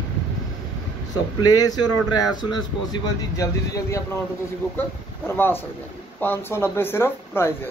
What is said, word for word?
So place your order as soon as possible जी, जल्दी से जल्दी अपना ऑर्डर तुसीं बुक करवा सकते हो। पाँच सौ नब्बे सिर्फ प्राइस है।